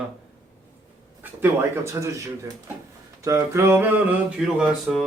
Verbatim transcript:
그때 Y값 찾아주시면 돼요. 자, 그러면은 뒤로 가서